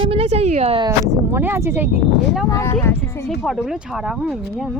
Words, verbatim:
মিলে সেই মনে আছে সেই গেলাম আর কি, সেই ফটোগুলো ছাড়া হয়নি জানো।